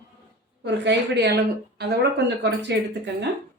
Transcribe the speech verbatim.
ஒரு கைப்பிடி அளவு, அதை விட கொஞ்சம் குறைச்சி எடுத்துக்கோங்க.